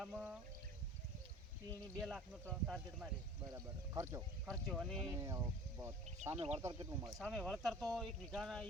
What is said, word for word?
આમાં બે લાખનો ટાર્ગેટ મારે. બરાબર. ખર્ચો ખર્ચો અને સામે વળતર કેટલું મળે? સામે વળતર તો એક વીઘાના